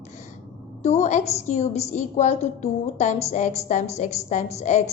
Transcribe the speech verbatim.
two x cubed is equal to two times x times x times x.